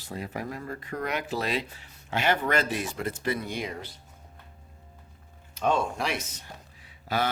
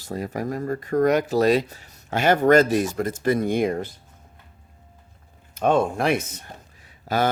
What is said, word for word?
if I remember correctly. I have read these, but it's been years. Oh, nice.